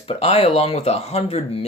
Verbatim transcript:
But I, along with a hundred